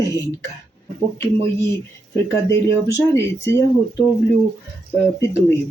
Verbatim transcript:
легенька. Поки мої фрикаделі обжарюються, я готовлю підливу.